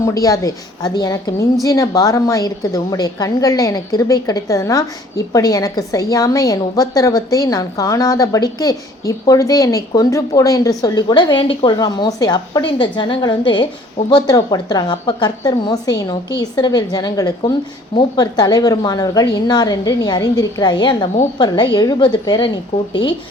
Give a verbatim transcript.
முடியாது, அது எனக்கு மிஞ்சின பாரமாக இருக்குது. உம்முடைய கண்களில் எனக்கு கிருபை கிடைத்ததுன்னா இப்படி எனக்கு செய்யாமல் என் உபத்திரவத்தை நான் காணாதபடிக்கு இப்பொழுதே என்னை கொன்று போடும் என்று சொல்லி கூட வேண்டிக் கொள்கிறான் மோசே. அப்படி இந்த ஜனங்கள் வந்து உபத்திரவப்படுத்துகிறாங்க. அப்போ கர்த்தர் மோசையை நோக்கி, இஸ்ரவேல் ஜனங்களுக்கும் மூப்பர் தலைவருமானவர்கள் இன்னார் என்று நீ அறிந்திருக்கிறாயே, அந்த மூப்பரில் எழுபது பேரை நீ கூட்டி